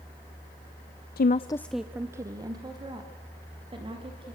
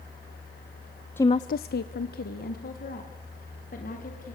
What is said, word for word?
She must escape from Kitty and hold her up, but not give Kitty